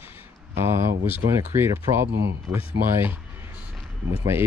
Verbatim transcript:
uh, was going to create a problem with my with my